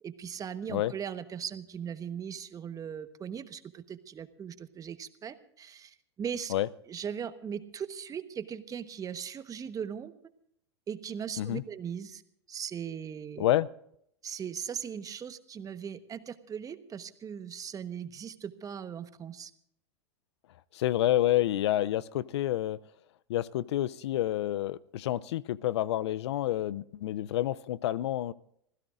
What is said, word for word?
et puis ça a mis en Ouais. colère la personne qui me l'avait mis sur le poignet parce que peut-être qu'il a cru que je le faisais exprès. Mais c Ouais. j'avais un mais tout de suite, il y a quelqu'un qui a surgi de l'ombre et qui m'a Mmh sauvé mh. la mise. C'est Ouais. c'est ça, c'est une chose qui m'avait interpellée parce que ça n'existe pas, heu, en France. C'est vrai, ouais, il y a il y a ce côté, heu, il y a ce côté aussi, heu, gentil que peuvent avoir les gens, heu, mais de vraiment frontalement